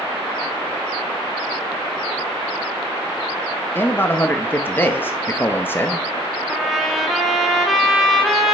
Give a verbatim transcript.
In about one hundred fifty days, McMullen said.